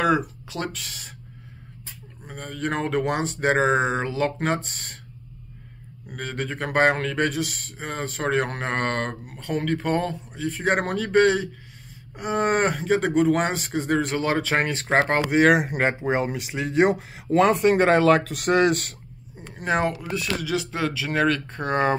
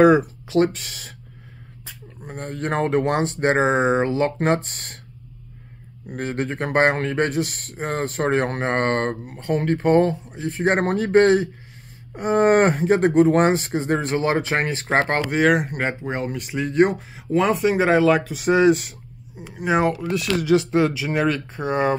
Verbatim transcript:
clips, you know, the ones that are lock nuts that you can buy on eBay, just uh, sorry on uh, Home Depot. If you got them on eBay, uh, get the good ones, because there is a lot of Chinese crap out there that will mislead you. One thing that I like to say is, now this is just a generic uh,